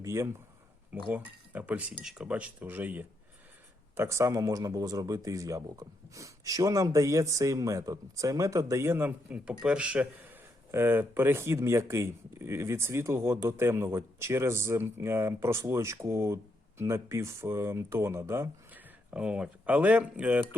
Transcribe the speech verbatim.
Б'ємо мого апельсинчика. Бачите, вже є. Так само можна було зробити і з яблуком. Що нам дає цей метод? Цей метод дає нам, по-перше, перехід м'який від світлого до темного через прослоєчку напівтона. Да? От. Але